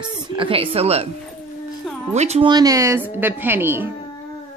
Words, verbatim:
Okay, so look. Which one is the penny?